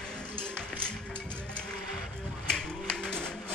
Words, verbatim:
(no speech)